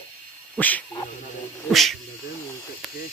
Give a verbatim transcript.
Ush. Ush.